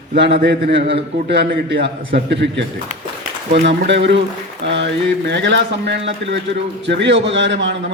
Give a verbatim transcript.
ഇതാണ് അദ്ദേഹത്തിന് കൂട്ടുകാരന് കിട്ടിയ സർട്ടിഫിക്കറ്റ്. അപ്പോൾ നമ്മുടെ ഒരു ഈ മേഖലാ സമ്മേളനത്തിൽ വെച്ചൊരു ചെറിയ ഉപകാരമാണ് നമ്മൾ